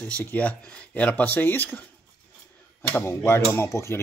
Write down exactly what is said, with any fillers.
Esse aqui é, era pra ser isca. Mas tá bom, guarda uma um pouquinho ali.